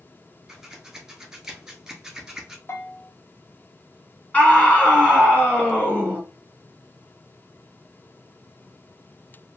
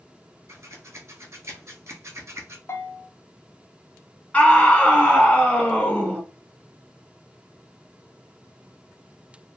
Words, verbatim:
Oh!